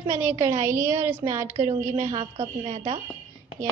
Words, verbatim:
मैंने एक कढ़ाई ली है और इसमें ऐड करूँगी मैं हाफ़ कप मैदा।